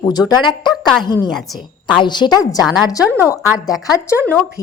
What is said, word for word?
পুজোটার একটা কাহিনী আছে, তাই সেটা জানার জন্য আর দেখার জন্য